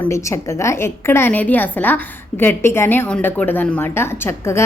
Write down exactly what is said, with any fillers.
చక్కగా ఎక్కడ అనేది అసలు గట్టిగానే ఉండకూడదనమాట. చక్కగా